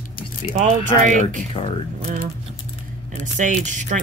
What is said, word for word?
Used to be a Ball Drake. Hierarchy card. Well, and a Sage Strength